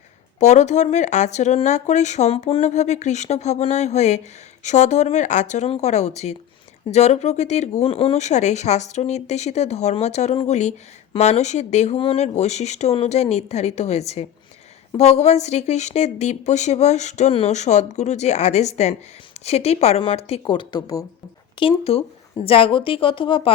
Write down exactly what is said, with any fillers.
পরধর্মের আচরণ না করে সম্পূর্ণভাবে কৃষ্ণ ভাবনায় হয়ে স্বধর্মের আচরণ করা উচিত। জড় প্রকৃতির গুণ অনুসারে শাস্ত্র নির্দেশিত ধর্মাচরণগুলি মানুষের দেহ মনের বৈশিষ্ট্য অনুযায়ী নির্ধারিত হয়েছে। ভগবান শ্রীকৃষ্ণের দিব্য সেবার জন্য সদ্গুরু যে আদেশ দেন সেটি পারমার্থিক কর্তব্য। কিন্তু জাগতিক অথবা